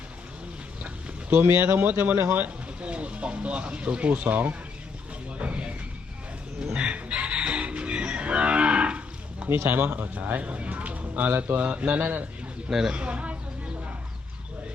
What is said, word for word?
ตัวเมียทั้งหมดใช่ไหมในห้อยตัวผู้สองตัวครับตัวผู้สองนี่ใช่ไหมเออใช่อ่าแล้วตัวนั่นนั่นนั่นนั่น